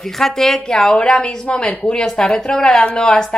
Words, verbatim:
Fíjate que ahora mismo Mercurio está retrogradando hasta